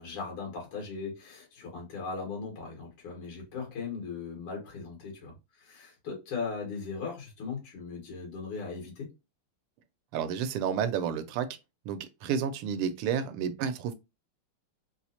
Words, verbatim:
jardin partagé, sur un terrain à l'abandon, par exemple, tu vois? Mais j'ai peur quand même de mal présenter, tu vois? Toi, tu as des erreurs justement que tu me dirais donnerais à éviter? Alors déjà, c'est normal d'avoir le trac, donc présente une idée claire, mais pas trop